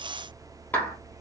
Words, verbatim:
(no speech)